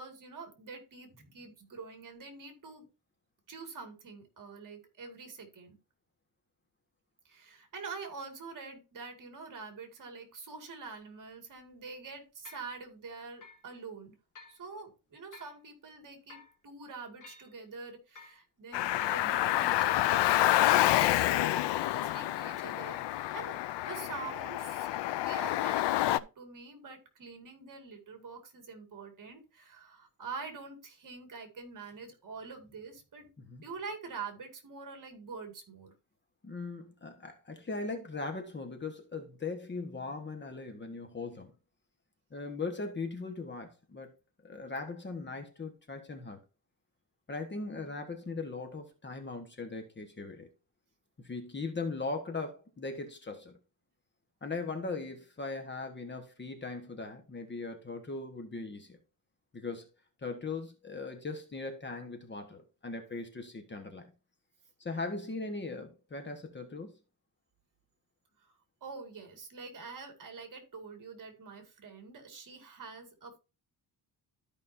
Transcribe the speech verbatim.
because you know their teeth keeps growing and they need to chew something uh, like every second. And I also read that you know rabbits are like social animals and they get sad if they are alone. So you know some people they keep two rabbits together, then listening to each other. And the sounds feel boring to me, but cleaning their litter box is important. I don't think I can manage all of this, but do you like rabbits more or like birds more? Mm, uh, a- actually, I like rabbits more because uh, they feel warm and alive when you hold them. Um, birds are beautiful to watch, but uh, rabbits are nice to touch and hug. But I think uh, rabbits need a lot of time outside their cage every day. If we keep them locked up, they get stressed. And I wonder if I have enough free time for that, maybe a turtle would be easier. Because turtles uh, just need a tank with water and a place to sit under light. So, have you seen any uh, pet as a turtles? Oh yes, like I have, I like I told you that my friend she has a